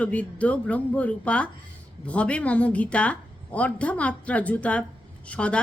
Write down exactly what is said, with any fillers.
বিদ্য ব্রহ্মরূপা ভবে মম গীতা অর্ধমাত্রা জুতা সদা